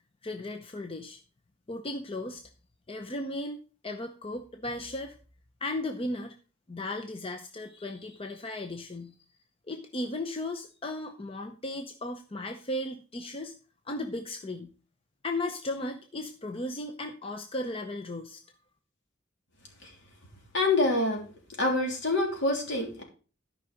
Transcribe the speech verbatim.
Regretful dish. Voting closed. Every meal ever cooked by a chef. And the winner, Dal Disaster twenty twenty-five edition. It even shows a montage of my failed dishes on the big screen. And my stomach is producing an Oscar level roast. And uh, our stomach hosting